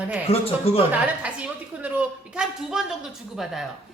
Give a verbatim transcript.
네. 그렇죠. 그거 나는 다시 이모티콘으로 이렇게 한 두 번 정도 주고받아요.